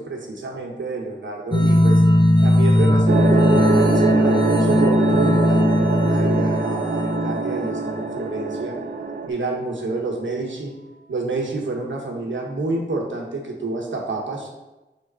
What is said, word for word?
precisamente de Leonardo, y pues también relacionado con la aparición de Alfonso de Italia y estaba en Florencia, ir al Museo de los Medici. Los Medici fueron una familia muy importante que tuvo hasta papas,